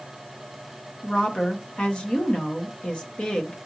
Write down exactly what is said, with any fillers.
Robber, as you know, is big.